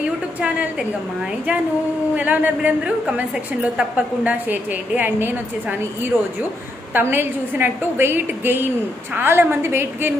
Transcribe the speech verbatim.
YouTube channel తెలుగమ్మాయి Janu. ఎలా ఉన్నారు మీరందరూ? కమెంట్ సెక్షన్లో తప్పకుండా షేర్ చేయండి. అండ్ నేను వచ్చేసాను ఈరోజు తమ్నైల్ చూసినట్టు వెయిట్ గెయిన్, చాలా మంది వెయిట్ గెయిన్